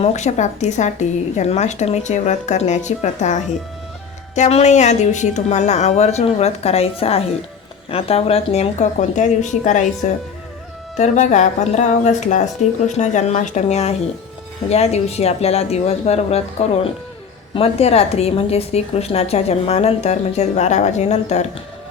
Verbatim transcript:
मोक्षप्राप्तीसाठी जन्माष्टमीचे व्रत करण्याची प्रथा आहे. त्यामुळे या दिवशी तुम्हाला आवर्जून व्रत करायचं आहे. आता व्रत नेमकं कोणत्या दिवशी करायचं तर बघा, पंधरा ऑगस्टला श्रीकृष्ण जन्माष्टमी आहे. या दिवशी आपल्याला दिवसभर व्रत करून मध्यरात्री म्हणजे श्रीकृष्णाच्या जन्मानंतर म्हणजे बारा वाजेनंतर